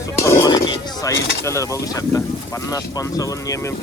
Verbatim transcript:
Super quality size colour बघू शकता. पन्नास पंचावन्न एम एम